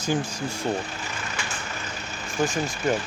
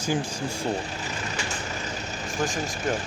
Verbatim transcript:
семь семьсот, сто семьдесят пять.